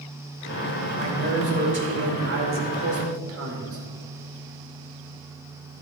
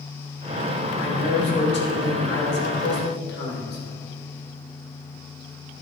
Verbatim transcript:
And those were taken, I was